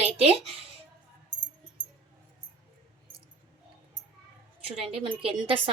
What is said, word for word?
అయితే చూడండి మనకి ఎంత